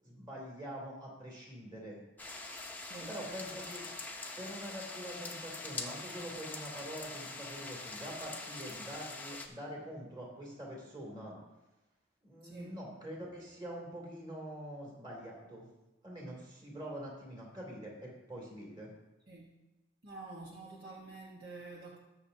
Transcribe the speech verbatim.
sbagliamo a prescindere. Sì. Però penso che per una cattiva comunicazione, anche solo per una parola che si potrebbe già partire, dare, dare contro a questa persona, sì. No, credo che sia un pochino sbagliato. Almeno si prova un attimino a capire e poi si vede. Sì. No, no, no, sono totalmente d'accordo.